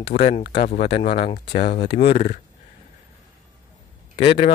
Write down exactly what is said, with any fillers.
Turen, Kabupaten Malang, Jawa Timur. Oke, terima